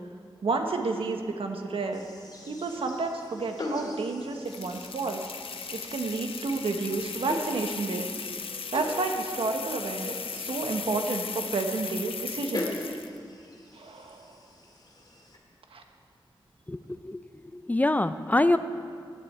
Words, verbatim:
Once a disease becomes rare, people sometimes forget how dangerous it once was. It can lead to reduced vaccination rates. That's why historical awareness is so important for present day decisions. Yeah, I